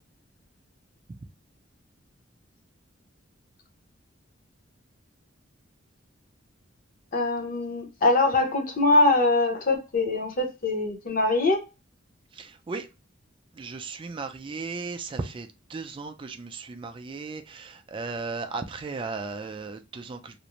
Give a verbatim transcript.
Euh, alors raconte-moi, euh, toi t'es en fait t'es, t'es marié? Oui, je suis marié, ça fait deux ans que je me suis marié. Euh, après euh, deux ans que,